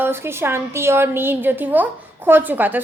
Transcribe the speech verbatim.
उसकी शांति और नींद जो थी वो खो चुका था।